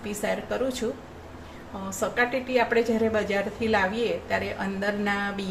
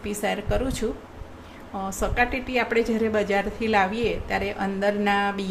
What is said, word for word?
Share કરું છું. સકાટેટી આપણે જ્યારે બજારથી લાવીએ ત્યારે અંદરના બી